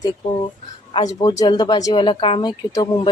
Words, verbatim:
देखो आज बहुत जल्दबाजी वाला काम है क्यों तो मुंबई